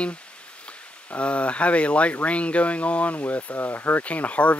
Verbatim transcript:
Uh, have a light rain going on with uh, Hurricane Harvey